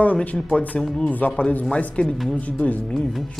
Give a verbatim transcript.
Provavelmente ele pode ser um dos aparelhos mais queridinhos de dois mil e vinte e um.